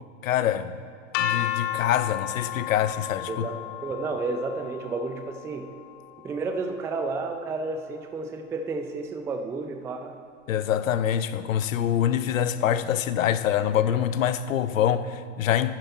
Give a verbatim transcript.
cara, de, de casa, não sei explicar assim, sabe? Tipo, Exato. Pô, não, é exatamente. O bagulho, tipo assim, primeira vez do cara lá, o cara sente como se ele pertencesse no bagulho e pá. exatamente, meu, como se o Uni fizesse parte da cidade, tá ligado? Um bagulho muito mais povão, já